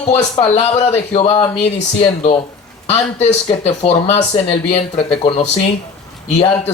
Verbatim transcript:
pues palabra de Jehová a mí diciendo, antes que te formase en el vientre te conocí, y antes